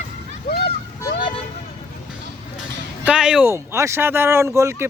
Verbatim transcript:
কায়ুম অসাধারণ গোলকিপার।